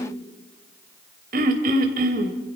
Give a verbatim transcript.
(no speech)